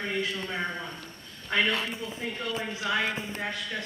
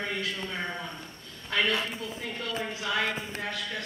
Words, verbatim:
recreational marijuana. I know people think, oh, anxiety, that's just